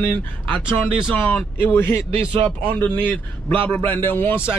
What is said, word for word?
I turn this on, it will hit this up underneath, blah blah blah, and then once I